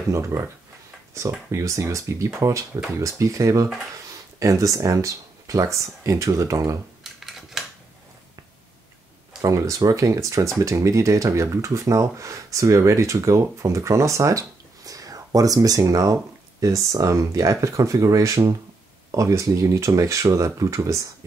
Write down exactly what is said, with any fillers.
not work. So we use the U S B B port with the U S B cable, and this end plugs into the dongle. Dongle is working, it's transmitting MIDI data via Bluetooth now, so we are ready to go from the Kronos side. What is missing now is um, the iPad configuration. Obviously you need to make sure that Bluetooth is